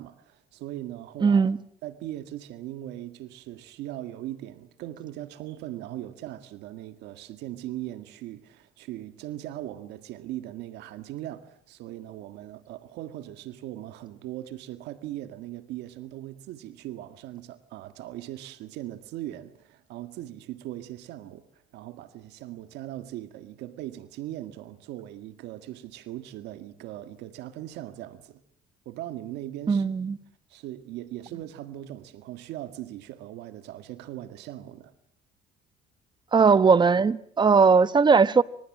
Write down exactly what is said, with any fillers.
嘛，所以呢，后来在毕业之前，因为就是需要有一点更更加充分，然后有价值的那个实践经验去去增加我们的简历的那个含金量，所以呢，我们呃或或者是说我们很多就是快毕业的那个毕业生都会自己去网上找啊、呃、找一些实践的资源，然后自己去做一些项目。然后把这些项目加到自己的一个背景经验中，作为一个就是求职的一个一个加分项这样子。我不知道你们那边是、嗯、是也也是不是差不多这种情况，需要自己去额外的找一些课外的项目呢？呃，我们呃相对来说